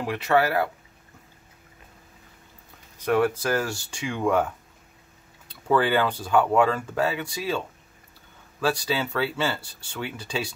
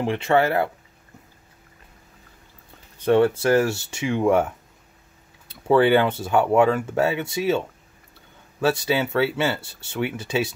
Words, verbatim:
We'll try it out. So it says to uh, pour eight ounces of hot water into the bag and seal. Let stand for eight minutes. Sweeten to taste.